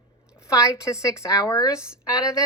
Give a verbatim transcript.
five to six hours out of this.